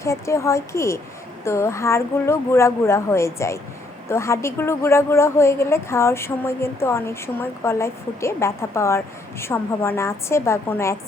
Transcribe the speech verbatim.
ক্ষেত্রে হয় কি, তো হাড়গুলো গুঁড়া গুঁড়া হয়ে যায়। তো হাড্ডিগুলো গুঁড়া গুঁড়া হয়ে গেলে খাওয়ার সময় কিন্তু অনেক সময় গলায় ফুটে ব্যথা পাওয়ার সম্ভাবনা আছে বা কোনো